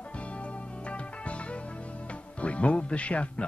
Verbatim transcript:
Remove the shaft nut.